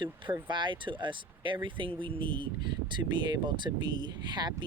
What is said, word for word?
to provide to us everything we need to be able to be happy